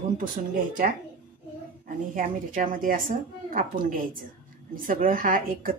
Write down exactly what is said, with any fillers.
धुवून पुसून घ्यायच्या आणि ह्या मिरच्यामध्ये असं कापून घ्यायचं आणि सगळं हा एकत्र